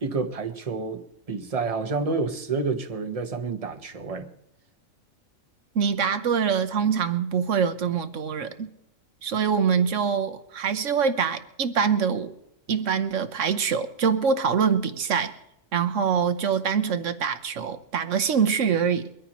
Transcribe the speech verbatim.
一个排球比赛好像都有十二个球员在上面打球，哎，你答对了，通常不会有这么多人，所以我们就还是会打一般的一般的排球，就不讨论比赛，然后就单纯的打球，打个兴趣而已。